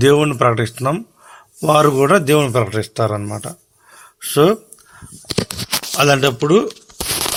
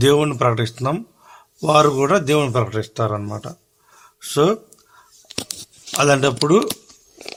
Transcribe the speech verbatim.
దేవుణ్ణి ప్రకటిస్తున్నాం, వారు కూడా దేవుని ప్రకటిస్తారన్నమాట. సో అలాంటప్పుడు